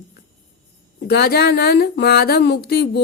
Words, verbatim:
Gajanan Madhav Mukti